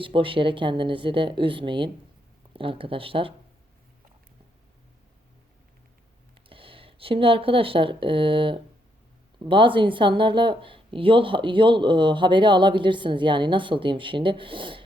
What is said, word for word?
Hiç boş yere kendinizi de üzmeyin arkadaşlar. Şimdi arkadaşlar e, bazı insanlarla yol yol e, haberi alabilirsiniz. Yani nasıl diyeyim şimdi?